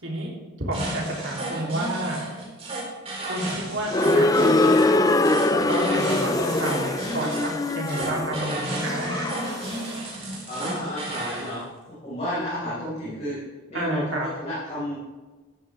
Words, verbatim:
ทีนี้ผมอยากจะถามคุณว่าคุณคิดว่าเราจะทำยังไงบ้างครับผมว่าอาหารท้องถิ่นคือนี่เราวัฒนธรรม